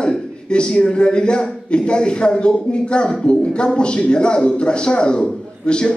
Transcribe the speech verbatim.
Es decir, en realidad está dejando un campo, un campo señalado, trazado, ¿no es cierto?